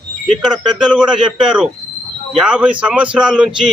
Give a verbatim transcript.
ఇక్కడ పెద్దలు కూడా చెప్పారు, యాభై సంవత్సరాల నుంచి